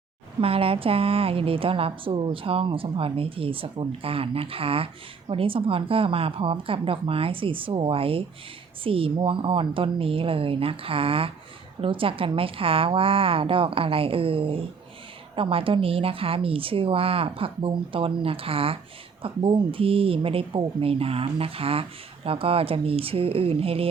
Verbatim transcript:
มาแล้วจ้ายินดีต้อนรับสู่ช่องสมพรวิถีสกุลการนะคะวันนี้สมพรก็มาพร้อมกับดอกไม้สีสวยสีม่วงอ่อนต้นนี้เลยนะคะรู้จักกันไหมคะว่าดอกอะไรเอ่ยดอกไม้ต้นนี้นะคะมีชื่อว่าผักบุ้งต้นนะคะผักบุ้งที่ไม่ได้ปลูกในน้ำนะคะแล้วก็จะมีชื่ออื่นให้เรียก